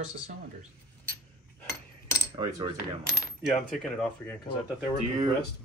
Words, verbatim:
the cylinders. Oh wait, so we're taking them off? Yeah, I'm taking it off again because well, I thought they were compressed. You...